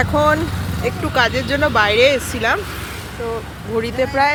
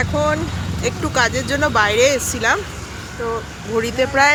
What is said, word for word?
এখন একটু কাজের জন্য বাইরে এসেছিলাম, তো ঘড়িতে প্রায়